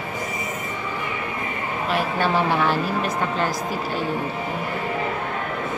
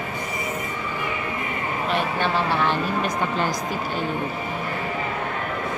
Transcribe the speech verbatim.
Kahit na mamahalin, basta plastic, ayoko.